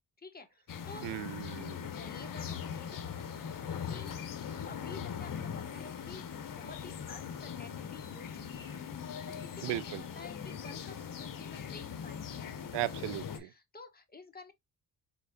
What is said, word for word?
ठीक है? तो मैं ये बोलना चाहूँगी कि अभी जैसे आपने बताया कि बहुत ही अनकनेक्टिंग है और किसी को बिल्कुल, लगता है कि कल का फ्यूचर कितना ब्रेक फाइन है, है ना? एब्सोल्युटली। तो इस गाने